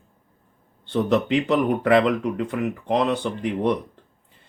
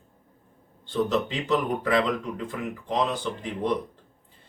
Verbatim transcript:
So the people who travel to different corners of the world,